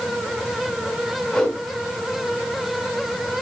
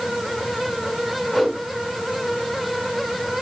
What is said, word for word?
(no speech)